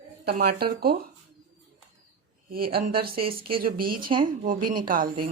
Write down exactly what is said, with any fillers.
टमाटर को ये अंदर से इसके जो बीज हैं वो भी निकाल देंगे।